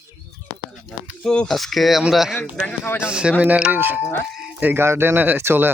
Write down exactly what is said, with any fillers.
আজকে আমরা সেমিনারির এই গার্ডেনে চলে